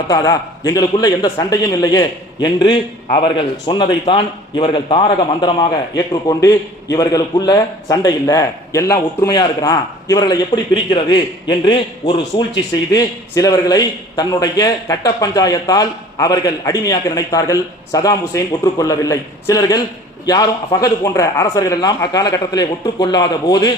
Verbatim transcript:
எங்களுக்குள்ள எந்த சண்டையும் இல்லையே என்று அவர்கள் சொன்னதைத்தான் இவர்கள் தாரக மந்திரமாக ஏற்றுக்கொண்டு இவர்களுக்குள்ள சண்டை இல்லை, எல்லாம் ஒற்றுமையா இருக்கிறான், இவர்களை எப்படி பிரிக்கிறது என்று ஒரு சூழ்ச்சி செய்து சிலவர்களை தன்னுடைய கட்ட பஞ்சாயத்தால் அவர்கள் அடிமையாக்க நினைத்தார்கள். Saddam Hussein ஒற்றுக்கொள்ளவில்லை. சிலர்கள் யாரும் ஃபகது போன்ற அரசர்கள் எல்லாம் அக்காலகட்டத்திலே ஒற்றுக்கொள்ளாத போது